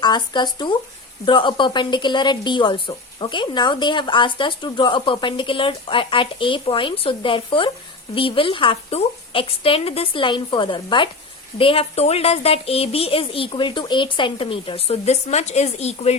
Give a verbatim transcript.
asked us to draw a perpendicular at D also. Okay, now they have asked us to draw a perpendicular at A point, so therefore we will have to extend this line further. But they have told us that A B is equal to eight centimeters, so this much is equal